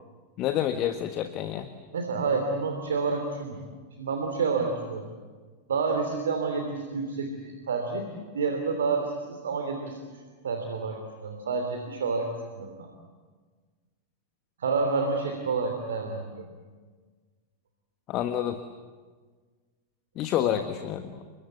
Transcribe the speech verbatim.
Ne demek ev seçerken ya? Mesela hayır bunu şey olarak düşünmüyorum. Şimdi ben bunu şey olarak düşünüyorum. Daha riskli ama getirisi yüksek bir tercih. Diğerinde daha risksiz ama getirisi düşük bir tercih olarak düşünüyorum. Sadece iş olarak düşünmüyorum ben bunu. Karar verme şekli olarak değerlendiriyorum. Anladım. İş olarak düşünüyorum.